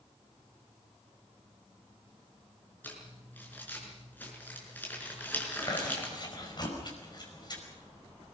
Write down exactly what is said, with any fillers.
(no speech)